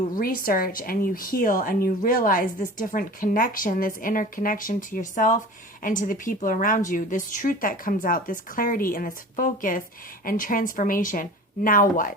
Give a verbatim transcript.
research and you heal and you realize this different connection, this inner connection to yourself and to the people around you, this truth that comes out, this clarity and this focus and transformation. Now what?